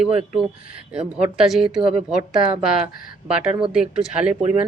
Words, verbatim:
একটু ভর্তা যেহেতু হবে, ভর্তা বা বাটার মধ্যে একটু ঝালের পরিমাণ